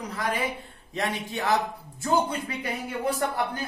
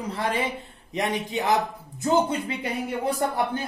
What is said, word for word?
तुम्हारे यानी कि आप जो कुछ भी कहेंगे वो सब अपने